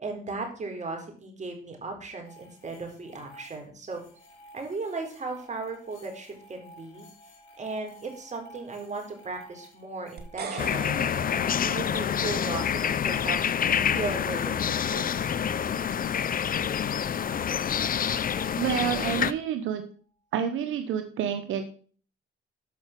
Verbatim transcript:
And that curiosity gave me options instead of reactions. So I realized how powerful that shift can be. And it's something I want to practice more intentionally, choosing curiosity that helps me feel fully. Well, I really do. I really do think it.